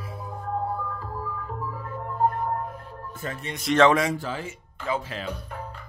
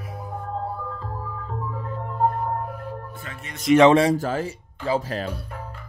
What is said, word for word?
成件事又靚仔又平。